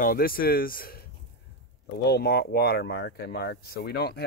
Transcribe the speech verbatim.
So this is the low water mark I marked, so we don't have